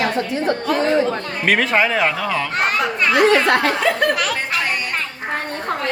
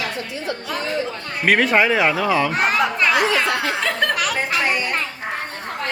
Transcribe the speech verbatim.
สดชื่นสดชื่นมีไม่ใช้เลยอ่ะน้ำหอมไม่ใช้